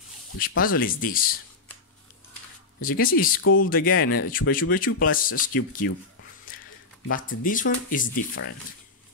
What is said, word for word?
Which puzzle is this? As you can see, it's called again Chupa Chupa Chu plus Cube Cube. But this one is different.